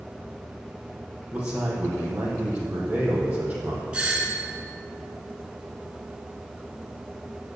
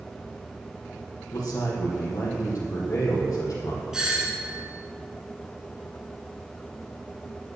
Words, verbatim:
What side would be likely to prevail in such a conflict?